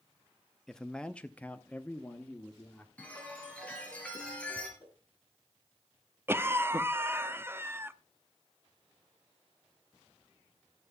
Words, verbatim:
If a man should count every one, he would laugh.